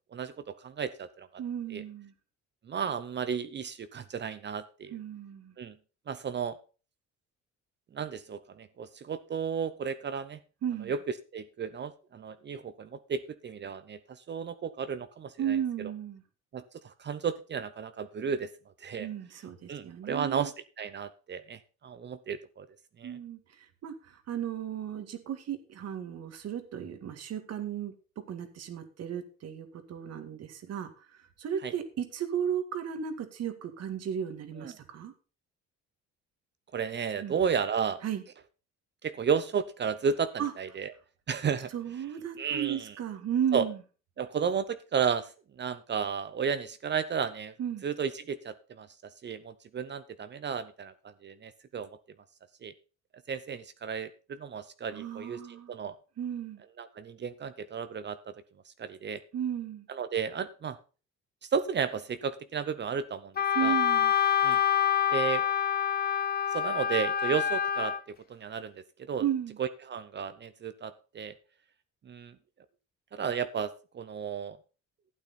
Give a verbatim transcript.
同じことを考えちゃうってのがあうーって、ん。まあ、あんまりいい習慣じゃないなってうーいう。ん。うん。ま、そのなんでしょうかね、こう仕事をこれからね、あの、うん。良くしていく、なおあの、いい方向に持っていくっていう意味ではね、多少の効果あるのかもしれないんすうんうけど、ん。ま、ちょっと感情的にはなかなかブルーですので、うん、そうでうん、すよこれは直しね。ていきたいなってね、あ、思っているところですね。うん、ま、あの、自己批判をするという、ま、習慣っぽくなってしまってるっていうことなんですが、それっはい。ていつ頃からなんか強く感じるようになりまうん。したか？これね、うん。どうやら、はい。結構幼少期からずっとあったみあ、たいで。そうだったんですうーん。か。うそう。ん。でも子供の時から、すなんか親に叱られたらね、うん。ずっといじけちゃってましたし、もう自分なんてダメだみたいな感じでね、すぐ思ってましたし、先生に叱られるのもしかあり、こう友人とあ、の、うん。なんか人間関係トラブルがあった時もしかりで、うん。なので、あ、ま、一つにはやっぱ性格的な部分あると思うんですうが、ん。うん。でそう、なので、と幼少期からっていうことにはなるんですけど、自己うん。批判がね、ずっとあって、うん、やただやっぱこの